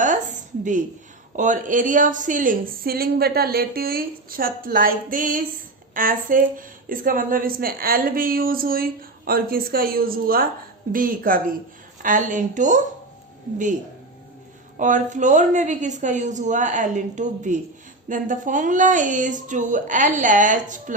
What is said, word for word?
Plus B. और area of ceiling, ceiling बेटा लेटी हुई छत लाइक दिस, ऐसे, इसका मतलब इसमें एल भी यूज हुई और किसका यूज हुआ, बी का भी, एल इंटू बी। और फ्लोर में भी किसका यूज हुआ, L into B. Then the formula is to L H